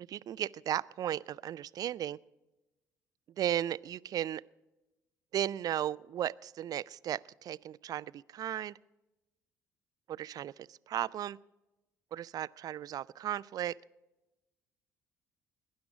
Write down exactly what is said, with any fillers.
If you can get to that point of understanding, then you can then know what's the next step to take into trying to be kind or to trying to fix the problem or to try try to resolve the conflict.